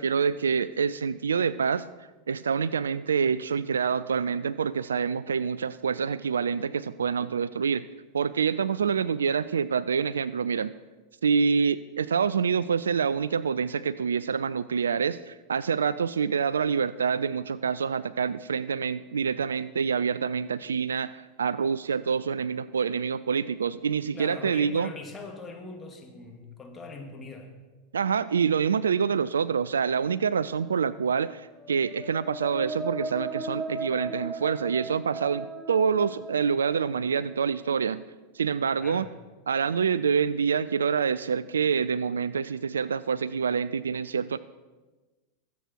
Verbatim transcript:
quiero de que el sentido de paz está únicamente hecho y creado actualmente porque sabemos que hay muchas fuerzas equivalentes que se pueden autodestruir. Porque yo te apuesto lo que tú quieras que, para te doy un ejemplo, mira, si Estados Unidos fuese la única potencia que tuviese armas nucleares, hace rato se hubiera dado la libertad de en muchos casos atacar frente, directamente y abiertamente a China, a Rusia, a todos sus enemigos, po- enemigos políticos. Y ni siquiera Claro, te habrían digo. colonizado todo el mundo sin, con toda la impunidad. Ajá, y lo mismo te digo de los otros, o sea, la única razón por la cual que es que no ha pasado eso es porque saben que son equivalentes en fuerza, y eso ha pasado en todos los eh, lugares de la humanidad, de toda la historia. Sin embargo, Claro. hablando de de hoy en día, quiero agradecer que de momento existe cierta fuerza equivalente y tienen cierto